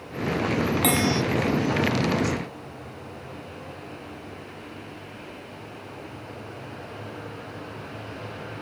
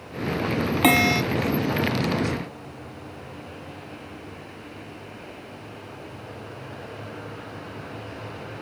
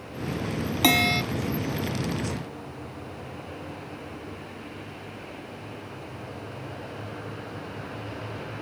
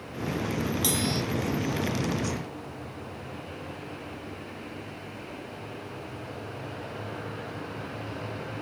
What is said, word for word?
(no speech)